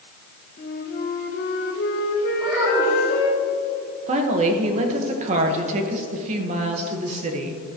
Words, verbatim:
Finally, he lent us a car to take us the few miles to the city.